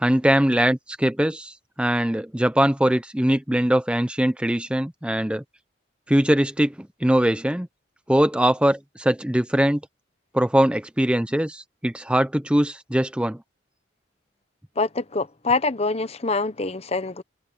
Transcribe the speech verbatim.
untamed landscapes, and Japan for its unique blend of ancient tradition and futuristic innovation. Both offer such different, profound experiences. It's hard to choose just one. Patago- Patagonia's mountains and